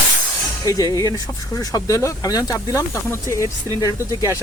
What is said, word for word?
এই যে এখানে সব শব্দ হলো, আমি যখন চাপ দিলাম তখন হচ্ছে এর সিলিন্ডারের ভিতরে যে গ্যাস